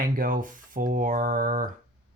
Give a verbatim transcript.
and go for